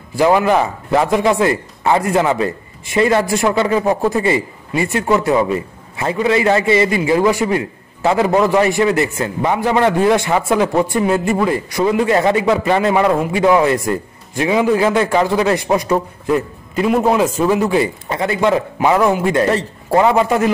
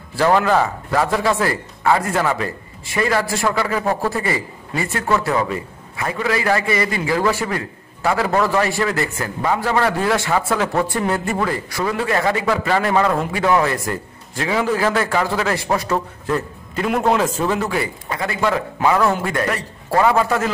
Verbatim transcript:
জওয়ানরা রাজ্যের কাছে আর্জি জানাবে, সেই রাজ্য সরকারের পক্ষ থেকে নিশ্চিত করতে হবে। হাইকোর্টের এই রায়কে এদিন গেরুয়া শিবির তাদের বড় জয় হিসেবে দেখছেন। বাম জামানা দুই হাজার সাত সালে পশ্চিম মেদিনীপুরে শুভেন্দুকে একাধিকবার প্রাণে মারার হুমকি দেওয়া হয়েছে, যেখানে কিন্তু এখান থেকে কার্যত এটা স্পষ্ট যে তৃণমূল কংগ্রেস শুভেন্দুকে একাধিকবার মারারও হুমকি দেয়। তাই কড়া বার্তা দিল